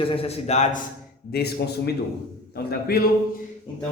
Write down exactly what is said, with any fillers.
as necessidades desse consumidor. Então, tranquilo? Então,